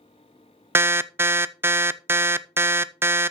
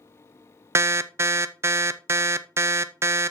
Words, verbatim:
(no speech)